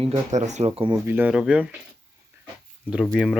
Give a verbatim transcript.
Teraz lokomobile robię. Drobiłem